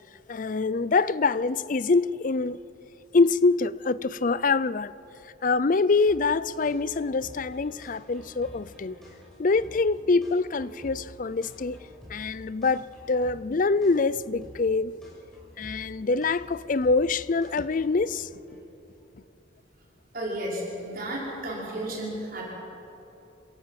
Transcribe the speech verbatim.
And that balance isn't in incentive uh, to for everyone. Uh, maybe that's why misunderstandings happen so often. Do you think people confuse honesty and but uh, bluntness became and the lack of emotional awareness? Uh, yes, that confusion